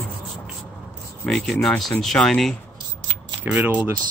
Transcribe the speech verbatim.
make it nice and shiny, get rid of all this